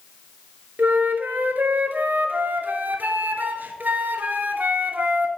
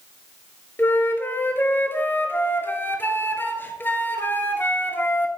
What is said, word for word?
(no speech)